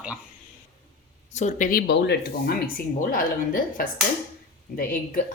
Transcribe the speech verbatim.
பார்க்கலாம். ஸோ ஒரு பெரிய பவுல் எடுத்துக்கோங்க, மிக்சிங் பவுல். அதில் வந்து ஃபஸ்ட்டு இந்த எக்கு